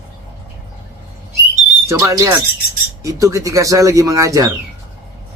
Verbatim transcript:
Coba lihat, itu ketika saya lagi mengajar.